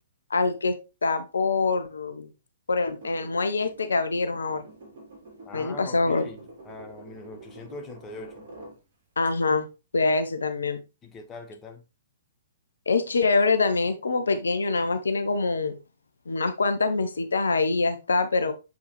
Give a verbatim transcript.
al que está por, por el, en el muelle este que abrieron ahora, el año Ah, ok. pasado. A mil ochocientos ochenta y ocho. Ajá, fui a ese también. ¿Y qué tal? ¿Qué tal? Es chévere, también es como pequeño, nada más tiene como unas cuantas mesitas ahí, ya está, pero